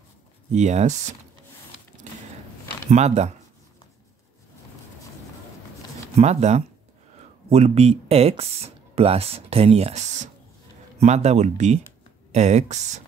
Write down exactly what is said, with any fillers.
Yes. Mother. Mother will be X plus ten years. Mother will be X